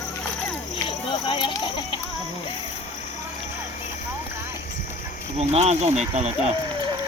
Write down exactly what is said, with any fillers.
Vòng na rau này tao là tao